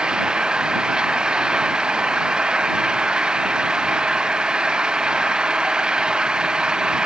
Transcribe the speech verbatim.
(no speech)